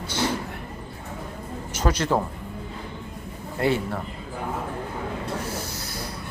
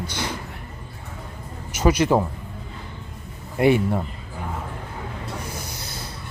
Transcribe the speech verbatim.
초지동에 있는